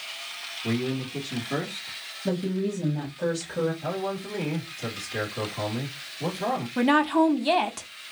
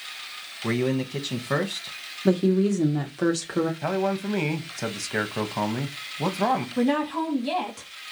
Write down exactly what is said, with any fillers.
Were you in the kitchen first? But you reasoned that first correct. Only one for me, said the Scarecrow calmly. What's wrong? We're not home yet.